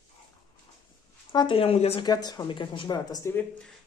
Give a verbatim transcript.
Hát én amúgy ezeket, amiket most beletesz tévé,